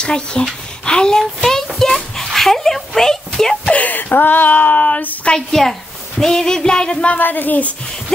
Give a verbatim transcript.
Schatje. Hallo ventje. Hallo ventje. Oh, schatje. Ben je weer blij dat mama er is?